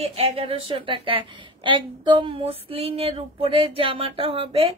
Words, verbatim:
এগারোশো টাকা। একদম মসলিনের উপরে জামাটা হবে